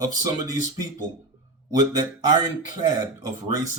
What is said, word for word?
of some of these people with that ironclad of racism.